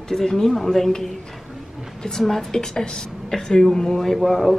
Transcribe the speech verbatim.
Dit heeft niemand, denk ik. Dit is een maat X S. Echt heel mooi, wow.